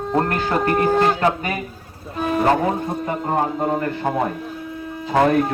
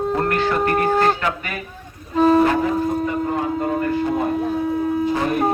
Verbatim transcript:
উনিশশো তিরিশ খ্রিস্টাব্দে লবণ সত্যাগ্রহ আন্দোলনের সময় ছয়